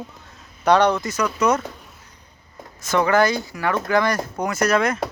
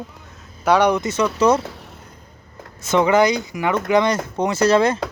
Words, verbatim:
তারা অতি সত্বর সগড়াই নাড়ুক গ্রামে পৌঁছে যাবে।